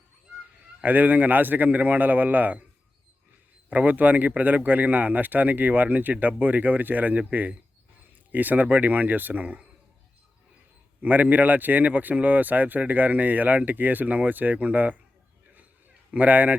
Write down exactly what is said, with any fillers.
అదేవిధంగా నాసిరకం నిర్మాణాల వల్ల ప్రభుత్వానికి ప్రజలకు కలిగిన నష్టానికి వారి నుంచి డబ్బు రికవరీ చేయాలని చెప్పి ఈ సందర్భంగా డిమాండ్ చేస్తున్నాము. మరి మీరు అలా చేయని పక్షంలో సాయిప్రసాద్ రెడ్డి గారిని ఎలాంటి కేసులు నమోదు చేయకుండా మరి ఆయన